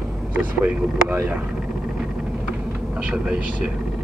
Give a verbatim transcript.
ze swojego Bulaya nasze wejście